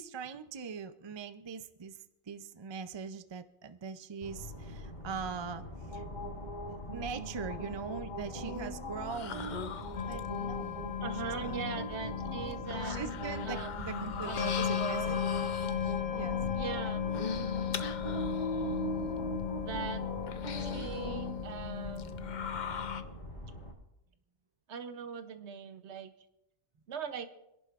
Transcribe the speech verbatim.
She's trying to make this this this message that that she's uh mature, you know, that she has grown. But no, she's Uh-huh, not. yeah, that she's She's uh, doing like the uh complete opposite message. Yes. yeah, that she um I don't know what the name, like, no, like,